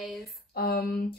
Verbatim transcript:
Um,